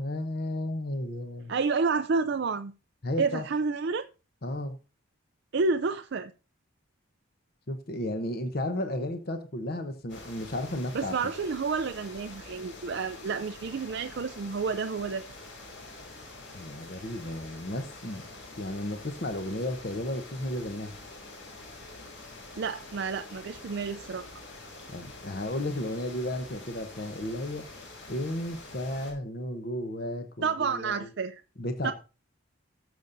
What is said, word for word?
ايوه ايوه ايوه عارفاها طبعا. هي ايه بتاعت بتاعت. حمزة نمرة. اه. ايه ده تحفة. شفت يعني انت عارفه الاغاني بتاعته كلها بس م- مش عارفه انها بس بتاعته. معرفش ان هو اللي غناها يعني بقى، لا مش بيجي في دماغي خالص ان هو ده هو ده. غريبه يعني الناس، يعني لما بتسمع الاغنيه وتقريبا بتشوف مين اللي غناها. لا ما لا ما جاش في دماغي الصراحة. يعني هقول لك الاغنيه دي بقى انت كده عارفاها، اللي هي انسان جواك طبعا وجواك. عارفاه. بتاع.